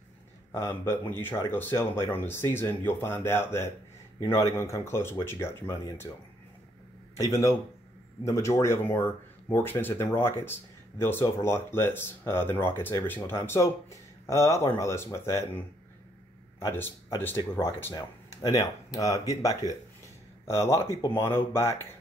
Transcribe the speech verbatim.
Um, but when you try to go sell them later on in the season, you'll find out that you're not even going to come close to what you got your money into them. Even though the majority of them are more expensive than rockets, they'll sell for a lot less uh, than rockets every single time. So uh, I learned my lesson with that, and I just I just stick with rockets now. And now, uh, getting back to it, uh, a lot of people mono back